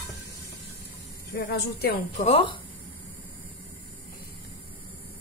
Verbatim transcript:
Je vais rajouter encore.